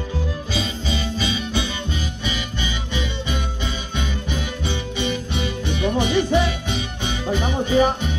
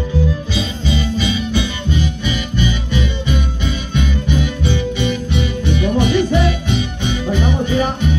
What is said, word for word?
(no speech)